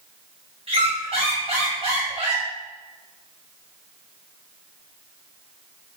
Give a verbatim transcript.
(no speech)